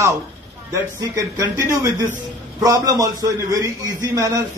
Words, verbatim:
now that she can continue with this problem also in a very easy manner.